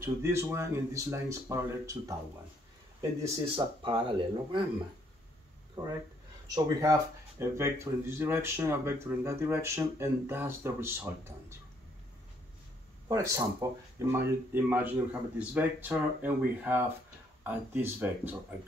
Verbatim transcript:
to this one, and this line is parallel to that one. And this is a parallelogram, correct? So we have a vector in this direction, a vector in that direction, and that's the resultant. For example, imagine, imagine we have this vector and we have uh, this vector, a